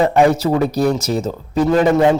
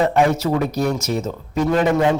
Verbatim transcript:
അയച്ചു കൊടുക്കുകയും ചെയ്തു. പിന്നീട് ഞാൻ